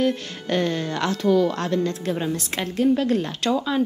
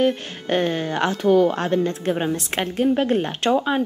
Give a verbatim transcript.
አቶ አብነት ገብረ መስቀል ግን በግላቸው